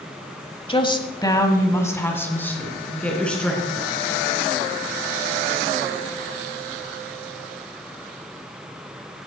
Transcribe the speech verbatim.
Just now you must have some sleep and get your strength back.